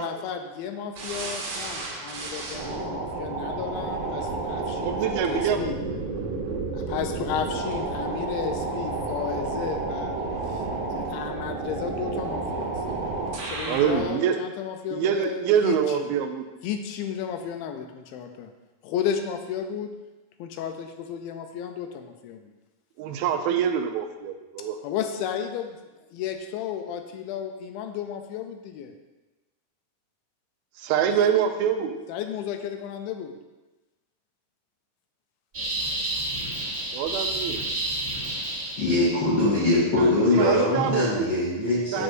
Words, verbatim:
نفر یه مافیا مافیا ندارم. پس تو افشین دیگه میگم پس تو افشین امیر اسپی فائزه و احمد رضا دو تا مافیاست. آره چند تا مافیا بود؟ یه دونه مافیا بود. هیچ چی اونجا مافیا نبود تو چهار تا. خودش مافیا بود. تو اون چهار تا که گفت یه مافیا هم دو تا مافیا بود. اون چهار تا یه دونه مافیا بود. بابا سعید و یکتا و آتیلا و ایمان دو مافیا بود دیگه. سعید ولی مافیا بود. سعید مذاکره کننده بود. آدم نیست. یک کندوم یک کندوم یارا بودن دیگه.